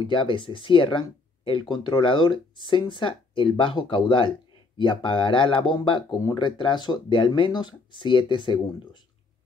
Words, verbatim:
llaves se cierran, el controlador sensa el bajo caudal y apagará la bomba con un retraso de al menos siete segundos.